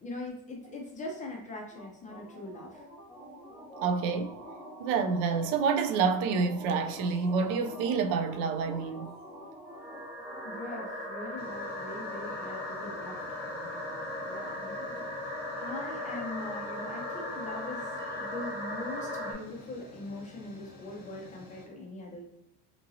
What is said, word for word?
You know, it's it's it's just an attraction. It's not a true love. Okay. Well, well. So, what is love to you, if actually? What do you feel about love? I mean, Bro, I've really worked very, very hard to be loved. Oh my God. Yeah, because I am, uh, you know, I think love is the most beautiful emotion in this whole world compared to any other.